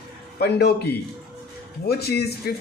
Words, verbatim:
Pandoki, which is